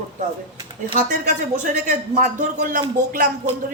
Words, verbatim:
করতে হবে। হাতের কাছে বসে রেখে মারধর করলাম, বকলাম, ফোন